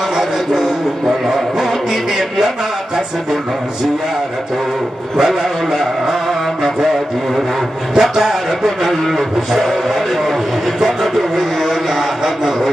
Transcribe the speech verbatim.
موطن لنا قصدنا زيارته ولولا مقادير تقاربنا البشر فقد ولا همه